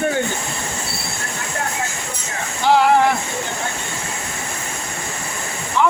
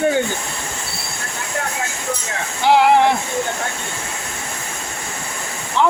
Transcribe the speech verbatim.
ஆ